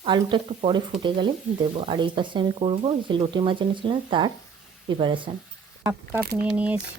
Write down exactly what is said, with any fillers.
আলুটা একটু পরে ফুটে গেলে দেবো। আর এই পাশে আমি করব যে লোটে মাছ এনেছিলাম তার প্রিপারেশান। হাফ কাপ নিয়ে নিয়েছি